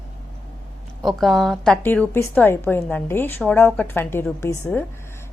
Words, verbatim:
ఒక థర్టీ రూపీస్తో అయిపోయిందండి. సోడా ఒక ట్వంటీ రూపీస్.